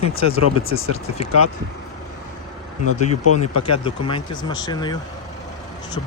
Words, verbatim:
Це зробить цей сертифікат. Надаю повний пакет документів з машиною, щоб